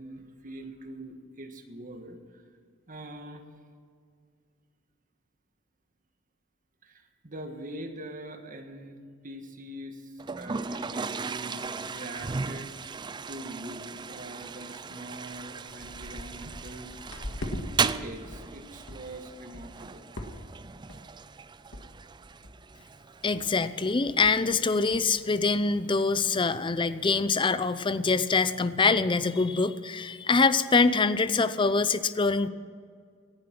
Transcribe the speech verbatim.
feel to its world. Uh, the way the N P Cs uh, reacted to you, uh, the small, coincidental details, it was remarkable. Exactly, and the stories within those uh, like games are often just as compelling as a good book. I have spent hundreds of hours exploring